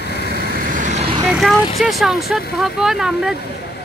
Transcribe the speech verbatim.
এটা হচ্ছে সংসদ ভবন। আমরা